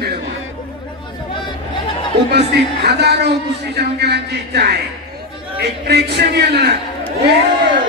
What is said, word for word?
उपस्थित हजारो कुस्ती चमकेलांची इच्छा आहे एक प्रेक्षणीय लढत.